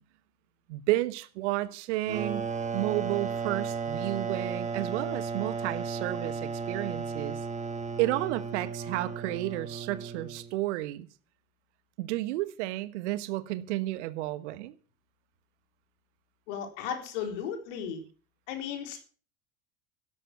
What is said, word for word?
Binge watching, mobile first viewing, as well as multi service experiences, it all affects how creators structure stories. Do you think this will continue evolving? Well, absolutely. I mean,